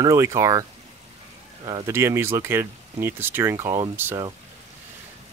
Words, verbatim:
An early car. Uh, the D M E is located beneath the steering column, so